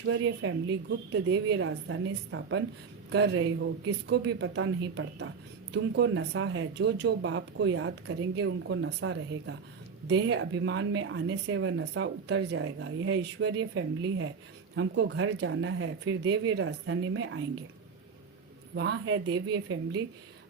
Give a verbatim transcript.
ऐश्वर्य family गुप्त देवीय राजधानी स्थापन कर रहे हो, किसको भी पता नहीं पड़ता। तुमको नशा है, जो जो बाप को याद करेंगे उनको नशा रहेगा। देह अभिमान में आने से वह नशा उतर जाएगा। यह ईश्वरीय फैमिली है। हमको घर जाना है, फिर देवीय राजधानी में आएंगे। वहाँ है देवीय फैमिली,